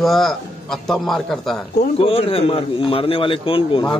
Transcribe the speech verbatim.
पत्ता मार करता है। कौन कौन है मार, मारने वाले कौन कौन मार...